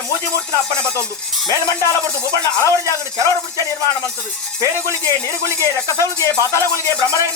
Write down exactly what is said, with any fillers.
ಮೂಜಿಮೂರ್ತಿನ ಅಪ್ಪನೆ ಬತ್ತೊಂದು ಮೇಲ್ಮಂಡಾಲ ಬಡ್ದು ಭೂಮಂಡ ಅಳವಡಿ ಜಾಗದ ಕೆರವರ ಬಿಡಿಚ ನಿರ್ಮಾಣ ಮಂತದು ಪೇರುಗುಳಿಗೆ ನೀರುಗುಳಿಗೆ ರಕ್ಕಸಗುಳಿಗೆ ಪಾತಾಳಗುಳಿಗೆ ಬ್ರಹ್ಮರ